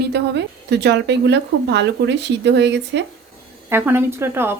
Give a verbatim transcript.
নিতে হবে। তো জলপাইগুলো খুব ভালো করে সিদ্ধ হয়ে গেছে। এখন আমি চুলাটা অফ